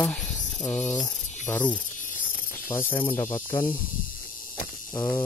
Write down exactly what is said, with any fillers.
uh, baru setelah saya mendapatkan uh,